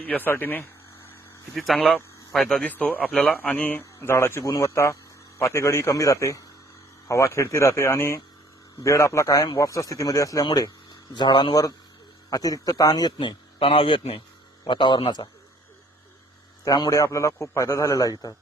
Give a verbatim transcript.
एसआरटीने किती चांगला फायदा दिसतो आपल्याला आणि झाडाची गुणवत्ता पातेगडी कमी राहते, हवा खेळती राहते आणि बेड आपला कायम वाफच्या स्थितीमध्ये असल्यामुळे झाडांवर अतिरिक्त ताण येत नाही, तणाव येत नाही वातावरणाचा. त्यामुळे आपल्याला खूप फायदा झालेला आहे इथं.